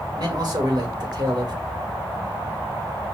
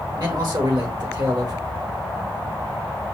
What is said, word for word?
And also we like the tail of